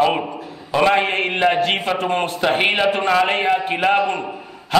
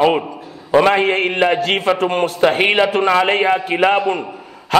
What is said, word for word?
और वमा हिय इल्ला जीफतुम मुस्तहीलतुन अलैहा किलाबुन